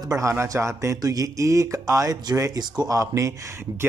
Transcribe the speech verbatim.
बढ़ाना चाहते हैं तो ये एक आयत जो है इसको आपने